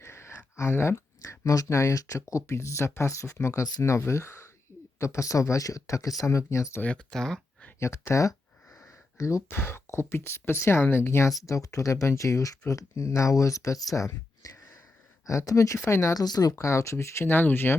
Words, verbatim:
ale można jeszcze kupić z zapasów magazynowych, dopasować takie same gniazdo jak ta, jak te, lub kupić specjalne gniazdo, które będzie już na U S B C. To będzie fajna rozrywka, oczywiście na luzie.